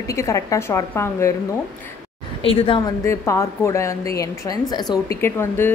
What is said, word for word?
தேர்ட்டிக்கு கரெக்டாக ஷார்ப்பாக அங்கே இருந்தோம். இதுதான் வந்து பார்க்கோட வந்து என்ட்ரன்ஸ். ஸோ டிக்கெட் வந்து